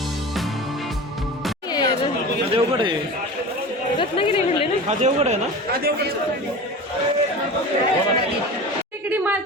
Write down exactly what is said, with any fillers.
देवगड आहे, रत्नागिरी म्हणले ना, हा देवगड आहे ना. टेकडी माल